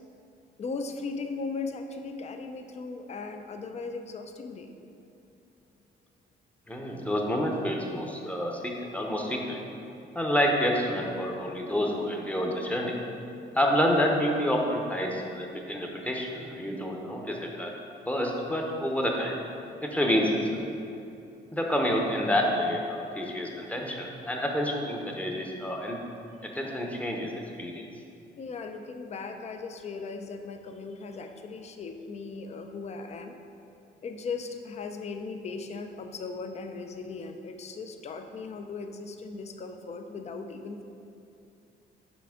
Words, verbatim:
Those fleeting moments actually carry me through an otherwise exhausting day. Mm, those moments feels most uh, secret, almost sacred. Unlike the meant for only those who endure the journey. I've learned that beauty often hides repe- in repetition. You don't notice it at first, but over the time, it reveals itself. The commute in that way uh, teaches attention, and attention encourages, uh, and attention changes experience. Yeah, looking back, I just realized that my commute has actually shaped me uh, who I am. It just has made me patient, observant, and resilient. It's just taught me how to exist in discomfort without even